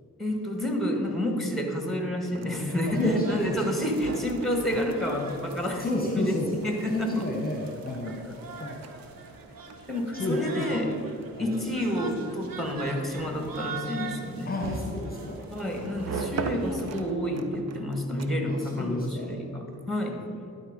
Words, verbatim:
えっと、全部なんか目視で数えるらしいんですね。なのでちょっとし信憑性があるかはわからないですね。でもそれでいちいを取ったのが屋久島だったらしいんですよね。はい、なんで種類がすごい多いって言ってました。見れるお魚の種類が。はい。